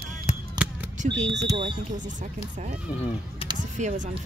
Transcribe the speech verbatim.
two games ago, I think it was the second set, mm-hmm. Sophia was on